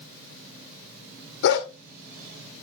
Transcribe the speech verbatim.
(no speech)